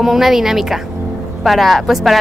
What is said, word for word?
como una dinámica para, pues para